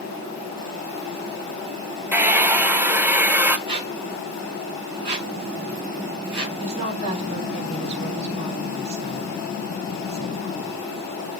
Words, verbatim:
It's not that moving is what is not this time.